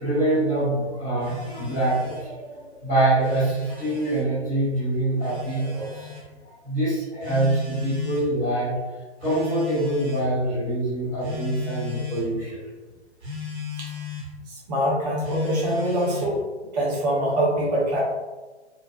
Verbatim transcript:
prevent the uh, blackouts by restricting energy during a peak hours. This helps the people live comfortable while reducing a bills and the pollution. Smart transportation will also transform how people travel.